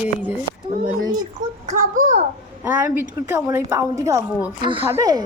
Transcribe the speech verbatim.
এই যে খাবো, হ্যাঁ আমি বিস্কুট খাবো না, পাউরুটি খাবো। তুমি খাবে?